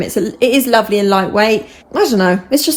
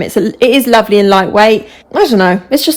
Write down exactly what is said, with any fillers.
It's a, it is lovely and lightweight. I don't know, it's just